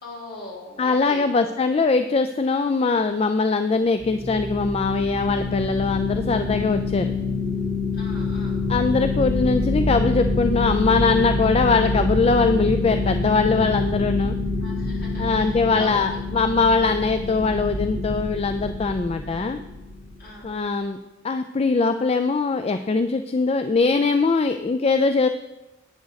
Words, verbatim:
అలాగా బస్ స్టాండ్‌లో వెయిట్ చేస్తున్నాం. మా మమ్మల్నందరిని ఎక్కించడానికి మా మావయ్య, వాళ్ళ పిల్లలు అందరూ సరదాగా వచ్చారు. ఆ! ఆ! అందరూ కూర్చొని నుంచుని కబుర్లు చెప్పుకుంటున్నాం. అమ్మా, నాన్న కూడా వాళ్ళ కబుర్లో వాళ్ళు మునిగిపోయారు. పెద్దవాళ్ళు వాళ్ళందరూను. ఆ! అంటే వాళ్ళ మా అమ్మ వాళ్ళ అన్నయ్యతో, వాళ్ళ వదినతో వీళ్ళందరితో అనమాట. ఆ! ఆహ్, అప్పుడు ఈ లోపలేమో ఎక్కడి నుంచొచ్చిందో నేనేమో ఇంకేదో చే